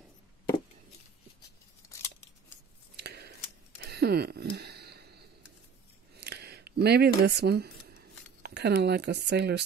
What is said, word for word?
Hmm. Maybe this one. Kind of like a sailor